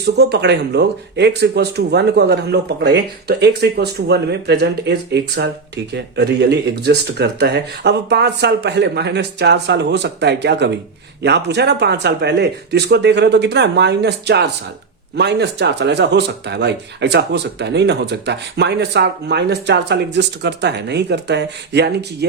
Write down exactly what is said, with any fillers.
इसको पकड़े हम लोग x इक्वल्स टू वन को अगर हम लोग पकड़े तो x इक्वल्स टू वन में प्रेजेंट एज एक साल, ठीक है, रियली एग्जिस्ट करता है। अब पांच साल पहले माइनस चार साल हो सकता है क्या कभी? यहां पूछा ना पांच साल पहले, तो इसको देख रहे हो तो कितना है? माइनस चार साल, माइनस चार साल। ऐसा हो सकता है भाई? ऐसा हो सकता है? नहीं ना हो सकता। माइनस माइनस चार साल एग्जिस्ट करता है? नहीं करता है। यानी कि